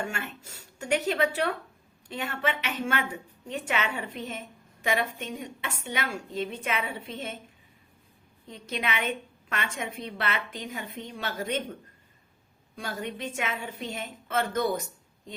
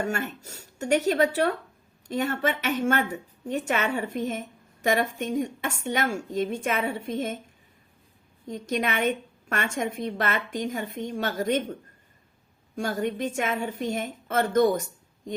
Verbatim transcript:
करना है। तो देखिए बच्चों, यहाँ पर अहमद ये चार हरफी है, तरफ तीन, असलम ये भी चार हरफी है, ये किनारे पांच हरफी, बाद तीन हरफी, मगरिब मगरिब भी चार हरफी है, और दोस्त